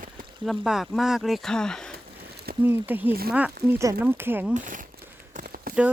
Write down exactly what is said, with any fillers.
ลำบากมากเลยค่ะมีแต่หิมะมีแต่น้ำแข็ง